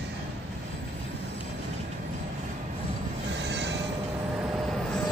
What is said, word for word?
(no speech)